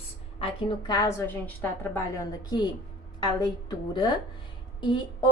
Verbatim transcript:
Aqui no caso, a gente está trabalhando aqui a leitura e